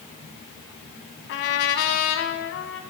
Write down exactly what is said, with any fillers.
(no speech)